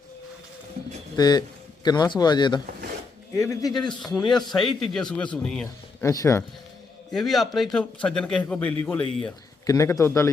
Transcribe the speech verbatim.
ਤੇ ਕਿੰਨਵਾਂ ਸੂਆ ਜੇ ਇਹਦਾ? ਇਹ ਵੀ ਜਿਹੜੀ ਸੁਣੀ ਆ ਸਹੀ ਤੀਜੇ ਸੂਏ ਸੁਣੀ ਆ। ਅੱਛਾ। ਇਹ ਵੀ ਆਪਣੇ ਇੱਥੇ ਸੱਜਣ ਕਿਸੇ ਕੋ ਬੇਲੀ ਕੋ ਲਈ ਆ। ਕਿੰਨੇ ਕ ਦੁੱਧ ਵਾਲੀ